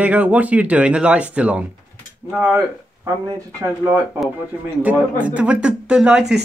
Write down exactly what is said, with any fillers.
Diego, what are you doing? The light's still on. No, I need to change the light bulb. What do you mean the, light bulb? The, the, the, the light is